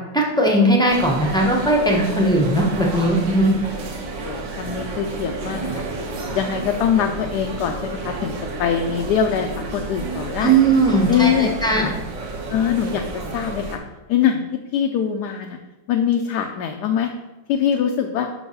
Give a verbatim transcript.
รักตัวเองให้ได้ก่อนนะคะแล้วค่อยเป็นคนอื่นเนาะแบบนี้อันนี้คือเขียนว่ายังไงก็ต้องรักตัวเองก่อนใช่ไหมคะถึงจะไปมีเรี่ยวแรงกับคนอื่นต่อได้ใช่เลยค่ะเออหนูอยากจะทราบเลยค่ะในหนังที่พี่ดูมาน่ะมันมีฉากไหนบ้างไหมที่พี่รู้สึกว่า